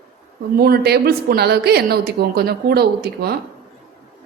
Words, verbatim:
மூணு table spoon அளவுக்கு எண்ணெய் ஊற்றிக்குவோம். கொஞ்சம் கூட ஊற்றிக்குவோம்.